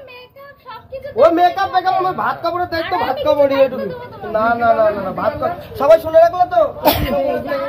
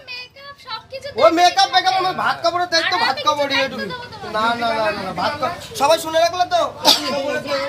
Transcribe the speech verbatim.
makeup সবকিছু ও makeup makeup আমার ভাত কাপড়ের দায়িত্ব ভাত কাপড় দিয়ে তুমি না না না না ভাত সবাই শুনে রাখলে তো